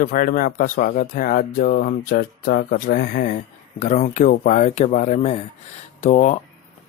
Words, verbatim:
FIDE में आपका स्वागत है। आज जो हम चर्चा कर रहे हैं ग्रहों के उपाय के बारे में, तो